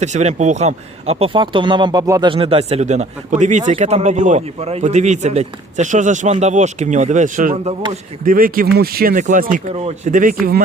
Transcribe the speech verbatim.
все время по вухам, а по факту вона вам бабла навіть не дасть, ця людина. Так, подивіться, яке там бабло. Районі, районі, подивіться, блядь, це що за шмандавошки в нього, диви, що... Диви, які в мужчини класні, диви, які в